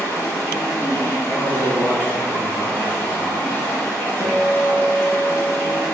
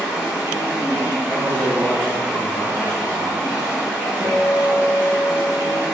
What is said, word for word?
I was there watching from my house.